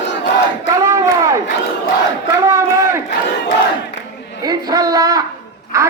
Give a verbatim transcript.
কালু ভাই কালু ভাই ইনশাআল্লাহ